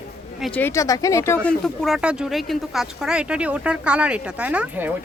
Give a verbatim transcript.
এই যে এটা দেখেন, এটাও কিন্তু পুরাটা জুড়েই কিন্তু কাজ করা। এটারই ওটার কালার এটা, তাই না? হ্যাঁ,